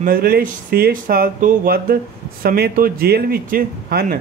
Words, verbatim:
ਮਗਰਲੇ ਛੇ ਸਾਲ ਤੋਂ ਵੱਧ ਸਮੇਂ ਤੋਂ ਜੇਲ੍ਹ ਵਿੱਚ ਹਨ।